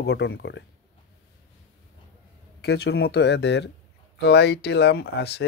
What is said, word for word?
গঠন করে। কেঁচুর মতো এদের ক্লাইটেলাম আছে।